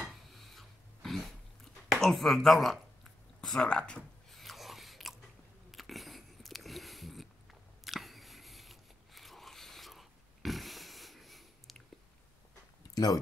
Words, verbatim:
O să dau la sărat. No.